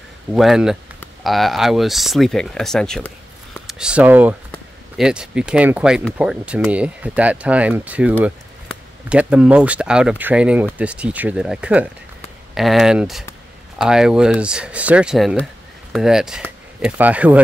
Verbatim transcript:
when uh, I was sleeping, essentially. So it became quite important to me at that time to get the most out of training with this teacher that I could. And I was certain that if I was